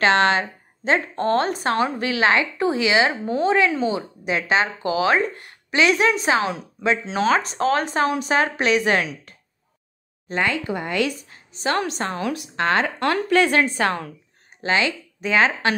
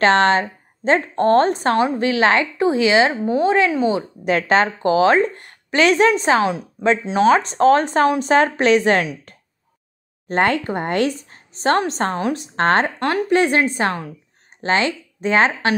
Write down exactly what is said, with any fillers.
guitar, that all sound we like to hear more and more, that are called pleasant sound, but not all sounds are pleasant. Likewise, some sounds are unpleasant sound, like they are